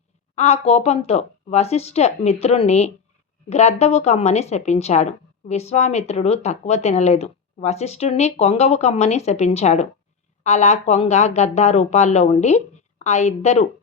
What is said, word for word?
ఆ కోపంతో వశిష్ఠ మిత్రుణ్ణి గ్రద్దవు కమ్మని శపించాడు. విశ్వామిత్రుడు తక్కువ తినలేదు. వశిష్ఠుణ్ణి కొంగవు కమ్మని శపించాడు. అలా కొంగ గద్ద రూపాల్లో ఉండి ఆ ఇద్దరు